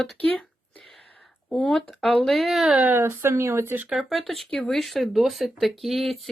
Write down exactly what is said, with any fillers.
От, але самі оці шкарпеточки вийшли досить такі цікаві.